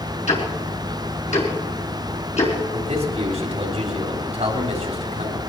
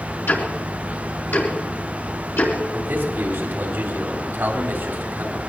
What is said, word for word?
But basically, we should tell Juju, tell her mistress to cut out.